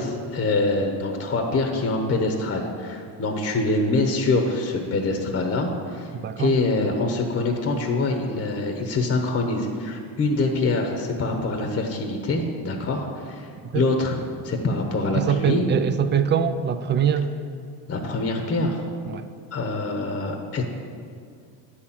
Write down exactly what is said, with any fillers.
euh, donc trois pierres qui ont un pédestral. Donc tu les mets sur ce pédestral-là et euh, en se connectant, tu vois, ils euh, il se synchronisent. Une des pierres, c'est par rapport à la fertilité, d'accord? L'autre, c'est par rapport à la pluie. Elle s'appelle comment, la première? La première pierre ouais. euh,